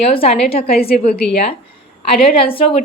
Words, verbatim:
बेयाव जानो थाखाय जेबो गैया आरो रानस्राव